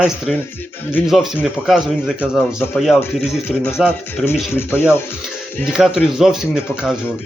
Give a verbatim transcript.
Майстер, він, він зовсім не показував, він заказав, запаяв ті резистори назад, примічки відпаяв. Індикаторів зовсім не показував.